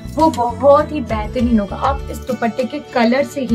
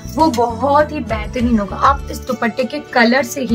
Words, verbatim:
वो बहुत ही बेहतरीन होगा। आप इस दुपट्टे के कलर से ही